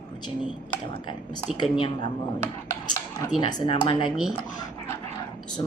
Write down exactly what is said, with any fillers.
Macam ni kita makan. Mesti kenyang lama ni. Nanti nak senaman lagi.